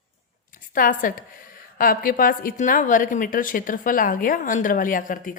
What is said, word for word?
सतासठ आपके पास इतना वर्ग मीटर क्षेत्रफल आ गया अंदर वाली आकृति का।